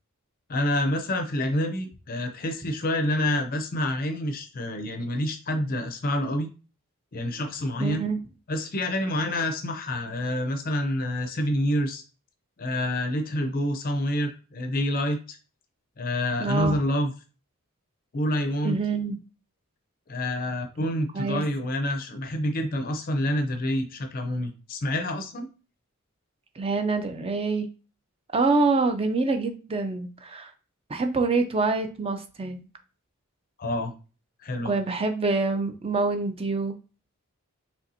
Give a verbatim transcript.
أنا مثلًا في الأجنبي آآ تحسّي شوية إن أنا باسمع أغاني مش يعني ما ليش حد أسمع له أوي، يعني شخص معيّن، اهم. بس في أغاني معيّنة أسمعها آآ مثلًا seven years آآ let her go somewhere آآ daylight آآ another آه. love all I want اهم. آآ born to die كويس. وأنا ش باحب جدًا أصلًا لانا ديل ري بشكل عمومي، تسمعي لها أصلًا؟ لانا ديل ري، آه جميلة جدًا، باحب أغنية white mustang آه، حلوة. وباحب mountain dew.